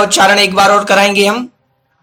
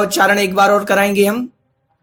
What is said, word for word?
उच्चारण एक बार और कराएंगे हम।